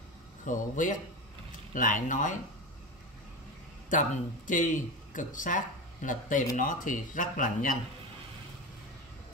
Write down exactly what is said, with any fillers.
khổ viết lại nói tầm chi cực sát là tìm nó thì rất là nhanh.